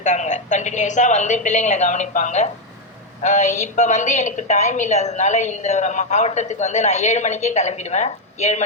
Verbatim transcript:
இருக்காங்க, கண்டினியூஸா வந்து பிள்ளைங்களை கவனிப்பாங்க. இப்ப வந்து எனக்கு டைம் இல்லாததுனால இந்த மாவட்டத்துக்கு வந்து நான் ஏழு மணிக்கே கிளம்பிடுவேன். ஏழு